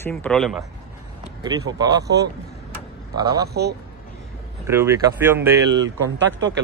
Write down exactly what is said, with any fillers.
sin problema. Grifo para abajo, para abajo, reubicación del contacto, que